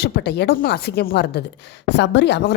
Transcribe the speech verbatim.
பட்ட இடம் தான் அசிங்கமாக இருந்தது. சபரி அவங்க